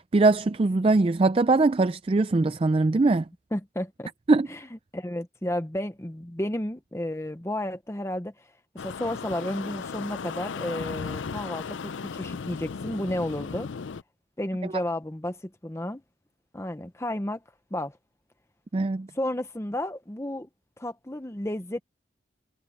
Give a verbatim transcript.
Biraz şu tuzludan yiyorsun. Hatta bazen karıştırıyorsun da sanırım, değil mi? Evet ya ben benim e, bu hayatta herhalde mesela sorsalar ömrünün sonuna kadar e, kahvaltıda tek bir çeşit yiyeceksin. Bu ne olurdu? Benim cevabım basit buna. Aynen kaymak, bal. Evet. Sonrasında bu tatlı lezzet